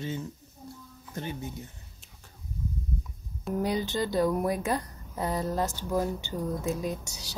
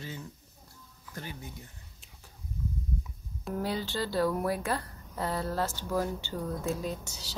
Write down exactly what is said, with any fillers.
read video. Okay. Mildred Omwega, uh, last born to the late